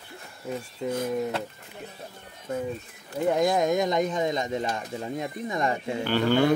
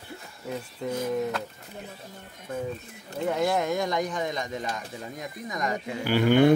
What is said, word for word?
Este, pues, ella, ella, ella es la hija de la, de la, de la niña Tina, la que... Uh-huh.